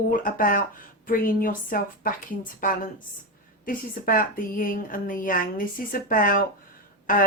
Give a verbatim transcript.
all about bringing yourself back into balance. This is about the yin and the yang. This is about